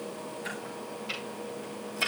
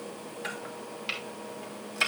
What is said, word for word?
(no speech)